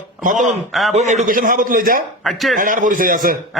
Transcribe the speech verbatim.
Education হাবত লই যা আর পরিচয় আছে।